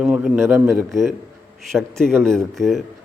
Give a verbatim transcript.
இவங்களுக்கு நிறம் இருக்குது, சக்திகள் இருக்குது.